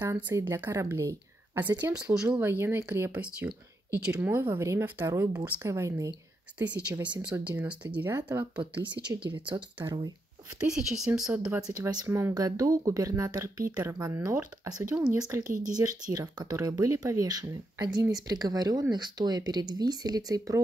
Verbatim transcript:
станцией для кораблей, а затем служил военной крепостью и тюрьмой во время Второй Бурской войны с тысяча восемьсот девяносто девятого по тысяча девятьсот второй. В тысяча семьсот двадцать восьмом году губернатор Питер ван Норт осудил нескольких дезертиров, которые были повешены. Один из приговоренных, стоя перед виселицей,